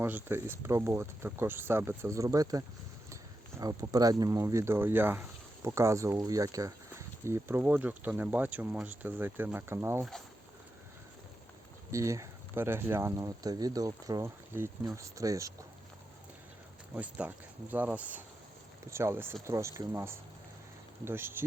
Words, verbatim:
Можете і спробувати також в себе це зробити. В попередньому відео я показував, як я її проводжу. Хто не бачив, можете зайти на канал і переглянути відео про літню стрижку. Ось так. Зараз почалися трошки у нас дощі.